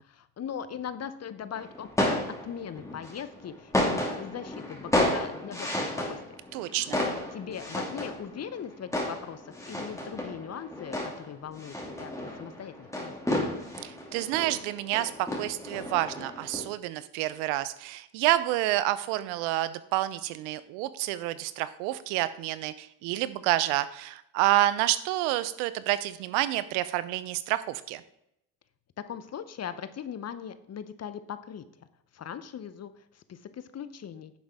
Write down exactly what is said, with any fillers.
Но иногда стоит добавить опцию отмены поездки или защиты багажа для быстрого. Точно. Тебе важнее уверенность в этих вопросах или есть другие нюансы, которые волнуют тебя при самостоятельной поездке? Ты знаешь, для меня спокойствие важно, особенно в первый раз. Я бы оформила дополнительные опции вроде страховки, отмены или багажа. А на что стоит обратить внимание при оформлении страховки? В таком случае обрати внимание на детали покрытия, франшизу, список исключений